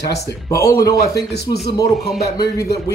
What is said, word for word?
Fantastic. But all in all, I think this was the Mortal Kombat movie that we